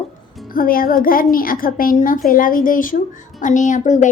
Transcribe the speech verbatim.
હવે આ વઘારને આખા પેનમાં ફેલાવી દઈશું અને આપણું